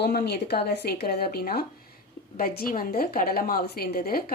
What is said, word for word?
ஓமம் எதுக்காக சேர்க்கறது அப்படின்னா பஜ்ஜி வந்து கடலை மாவு சேர்ந்தது.